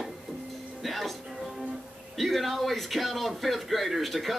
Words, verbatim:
Now, you can always count on fifth graders to come.